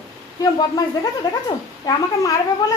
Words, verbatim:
কিরম বদমাইশ, দেখাচ্ছো দেখাচ্ছো আমাকে মারবে বলে